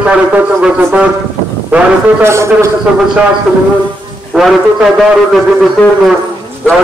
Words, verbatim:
Care toți învățători, oare toți ai mântere să se vârșească minuni, oare toți ai darurile vindecărilor,